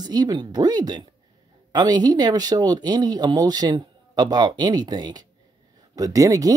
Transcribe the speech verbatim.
even breathing. I mean, he never showed any emotion about anything. But then again,